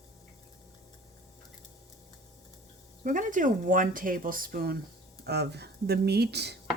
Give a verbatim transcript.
We're going to do one tablespoon of the meat